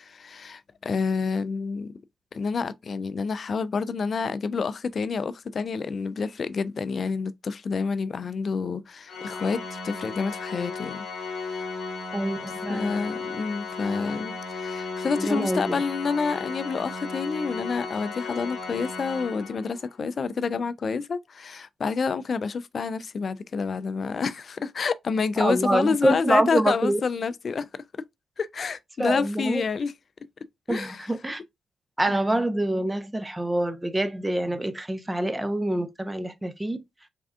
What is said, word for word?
آمم، إن أنا يعني إن أنا أحاول برضه إن أنا أجيب له أخ تاني أو أخت تانية، لإن بتفرق جدًا يعني إن الطفل دايمًا يبقى عنده إخوات، بتفرق جامد في حياته يعني. أيوه ف فعلًا. إمم، ف خططي في حاجة المستقبل إن أنا أجيب له أخ تاني، وإن أنا أودّيه حضانة كويسة، وأودّيه مدرسة كويسة، وبعد كده جامعة كويسة، بعد كده بقى ممكن أبقى أشوف بقى نَفْسي بعد كده بعد ما أمّا إن شاء يتجوّزوا الله، خالص بقى الطفل عمره ما ساعتها هابُص بيروح. لنَفْسي بقى. إن ده شاء لو في الله. يعني. أنا برضه نفس الحوار، بجد أنا بقيت خايفة عليه أوي من المجتمع اللي إحنا فيه،